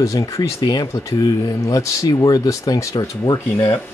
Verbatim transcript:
is increase the amplitude and let's see where this thing starts working at.